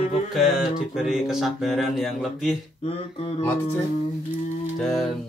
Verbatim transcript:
Semoga diberi kesabaran yang lebih dan